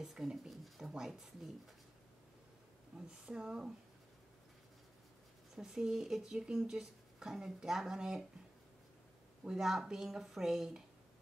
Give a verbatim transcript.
is going to be the white sleeve. And so, so see, it's, you can just kind of dab on it without being afraid